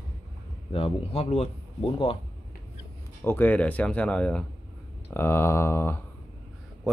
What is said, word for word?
Giờ bụng hóp luôn bốn con. Ok, để xem xem là uh,